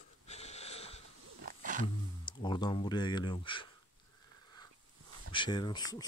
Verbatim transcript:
Hmm, oradan buraya geliyormuş. Bu şehrin